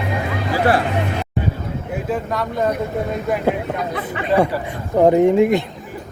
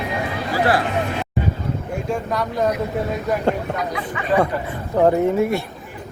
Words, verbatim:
এইটার নাম লেখা থেকে সরি